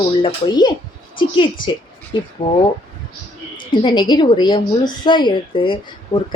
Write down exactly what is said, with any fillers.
உள்ளே போய் சிக்கிடுச்சு. இப்போது இந்த நெகிழி உரையை முழுசாக எடுத்து ஒரு